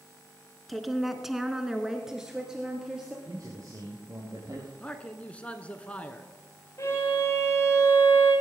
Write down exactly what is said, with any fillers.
taking that town on their way to Switzerland through some... Into the sea, one of the... Hearken, you sons of fire.